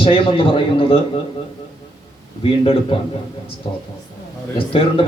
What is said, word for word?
വിഷയമെന്ന് പറയുന്നത് വീണ്ടെടുപ്പാണ്. എസ്തേറിന്റെ